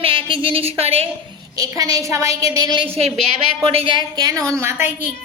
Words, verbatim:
একই জিনিস করে। এখানে সবাইকে দেখলে সেই ব্যা ব্যা করে যায়। কেন? ওর মাথায় কি